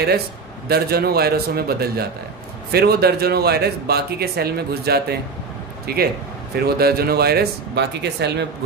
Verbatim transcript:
virus दर्जनों वायरसों में बदल जाता है, फिर वो दर्जनों वायरस बाकी के सेल में घुस जाते हैं, ठीक है, फिर वो दर्जनों वायरस बाकी के सेल में